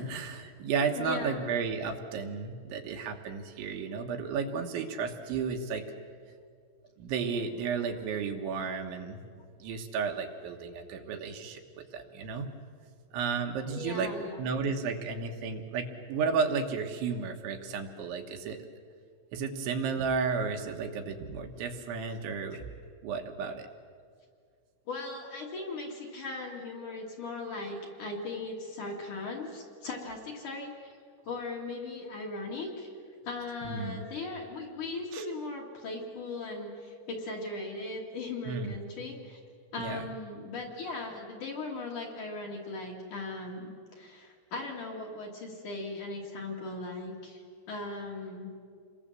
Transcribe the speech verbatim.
Yeah, it's not like Yeah. very often that it happens here, you know. But like once they trust you, it's like they they're like very warm, and you start like building a good relationship with them, you know. Um, but did you like Yeah. notice like anything like what about like your humor, for example? Like is it is it similar or is it like a bit more different or what about it? Well, I think Mexican humor it's more like I think it's sarcasm, sarcastic, sorry, or maybe ironic. Uh, Mm, they are we, we used to be more playful and exaggerated in my mm, country. yeah. Um, but yeah, they were more like ironic, like um, I don't know what what to say. An example like um.